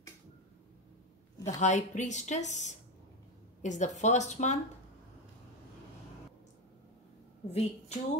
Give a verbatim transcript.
The High Priestess is the first month. Week two